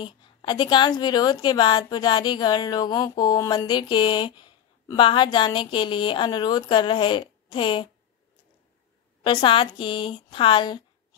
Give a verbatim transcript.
अधिकांश विरोध के बाद पुजारीगण लोगों को मंदिर के बाहर जाने के लिए अनुरोध कर रहे थे। प्रसाद की थाल